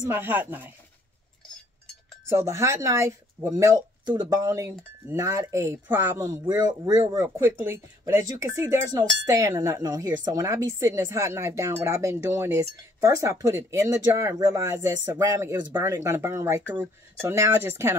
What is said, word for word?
is my hot knife. So the hot knife will melt through the boning, not a problem, real, real, real quickly. But as you can see, there's no stand or nothing on here. So when I be sitting this hot knife down, what I've been doing is, first I put it in the jar and realized that ceramic, it was burning, going to burn right through. So now I just kind of